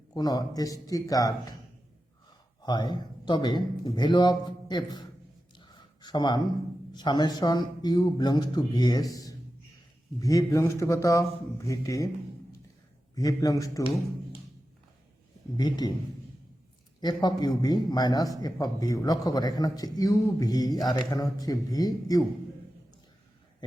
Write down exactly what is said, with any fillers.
কোনো SD card হয় তবে ভ্যালু অফ এফ সমান summation you belongs to VS, V belongs to কত ভিটি, V belongs to VT F of you B minus F of V U. লক্ষ্য করে এখানে হচ্ছে ইউ ভি আর এখানে হচ্ছে ভি ইউ।